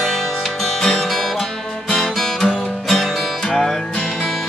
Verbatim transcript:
(no speech)